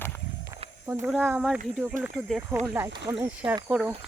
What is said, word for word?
বন্ধুরা আমার ভিডিওগুলো একটু দেখো, লাইক কমেন্ট শেয়ার করো।